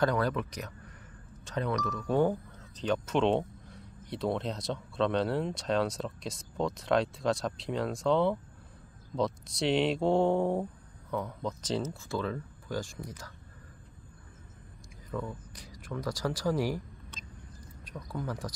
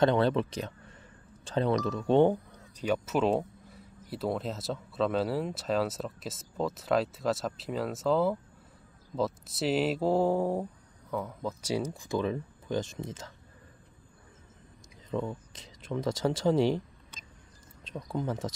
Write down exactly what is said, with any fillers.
촬영을 해볼게요. 촬영을 누르고 옆으로 이동을 해야죠. 그러면은 자연스럽게 스포트라이트가 잡히면서 멋지고 어, 멋진 구도를 보여줍니다. 이렇게 좀 더 천천히 조금만 더